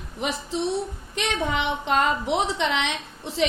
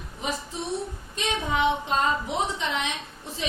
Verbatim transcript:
वस्तु के भाव का बोध कराएं, उसे